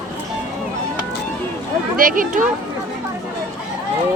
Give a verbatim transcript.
দেখি একটু